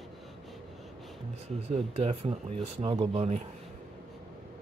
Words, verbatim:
This is a, definitely a snuggle bunny.